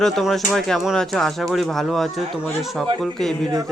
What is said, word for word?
তোমরা সবাই কেমন আছো? আশা করি ভালো আছো। তোমাদের সকলকে এই ভিডিওতে